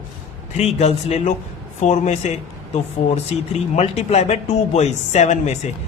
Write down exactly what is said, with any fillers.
three girls ले लो, four में से तो four C three multiply by two boys seven में से,